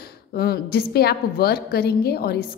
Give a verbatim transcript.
जिस पे आप वर्क करेंगे और इस